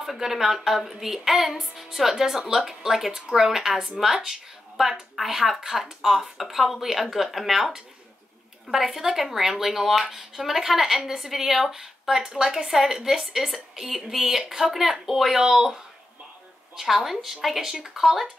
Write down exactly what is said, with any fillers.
a good amount of the ends so it doesn't look like it's grown as much, but I have cut off a, probably a good amount. But I feel like I'm rambling a lot, so I'm going to kind of end this video. But like I said, this is the coconut oil challenge, I guess you could call it.